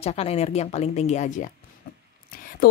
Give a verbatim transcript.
energi yang paling tinggi aja. Tuh